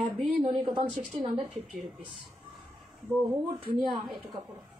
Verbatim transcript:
Heavy noni cotton sixteen hundred fifty rupees. बहुत धुनिया ये तो कपड़ा